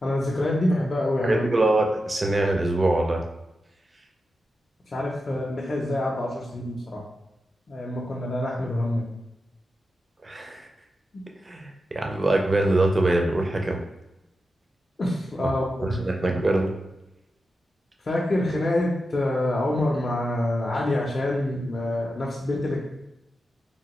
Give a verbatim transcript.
انا الذكريات دي بحبها قوي الحاجات دي يعني. كلها وقت تحس ان هي من اسبوع والله. مش عارف اللي ازاي عدى 10 سنين بصراحه، ايام ما كنا لا نحمل هم. يعني بقى كبرنا دلوقتي وبقينا بنقول حكم. ما اه والله. عشان احنا كبرنا. فاكر خناقه آه، عمر مع علي عشان آه، نفس البنت اللي